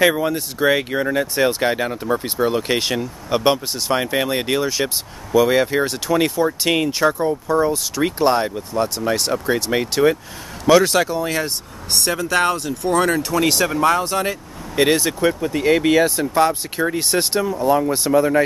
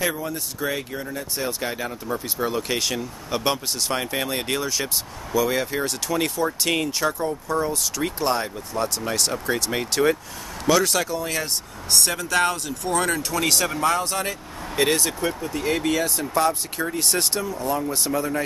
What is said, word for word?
Hey everyone, this is Greg, your internet sales guy down at the Murfreesboro location of Bumpus's fine family of dealerships. What we have here is a twenty fourteen Charcoal Pearl Street Glide with lots of nice upgrades made to it. Motorcycle only has seven thousand four hundred twenty-seven miles on it. It is equipped with the A B S and fob security system along with some other nice